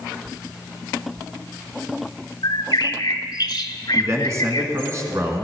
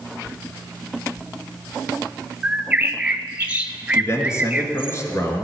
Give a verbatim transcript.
He then descended from his throne